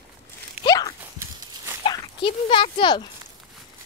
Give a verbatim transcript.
Yeah. Yeah. Keep him backed up.